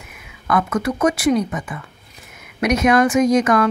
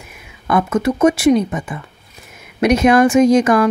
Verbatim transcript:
आपको तो कुछ नहीं पता। मेरे ख्याल से ये काम